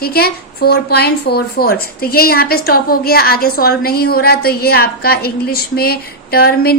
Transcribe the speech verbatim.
ठीक है, four point four four. तो ये यहाँ पे स्टॉप हो गया, आगे सॉल्व नहीं हो रहा। तो ये आपका इंग्लिश में टर्मिनेट